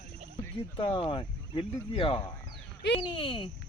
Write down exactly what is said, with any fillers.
ಗೀತಾ ಎಲ್ಲಿದ್ಯಾ?